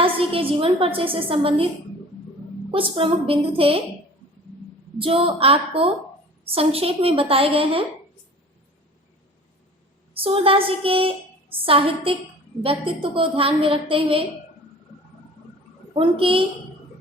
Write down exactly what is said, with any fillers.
दास जी के जीवन परिचय से संबंधित कुछ प्रमुख बिंदु थे जो आपको संक्षेप में बताए गए हैं। सूरदास जी के साहित्यिक व्यक्तित्व को ध्यान में रखते हुए उनकी